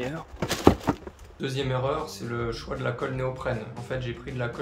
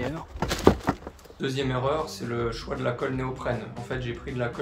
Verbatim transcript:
Deuxième erreur, c'est le choix de la colle néoprène. En fait, j'ai pris de la colle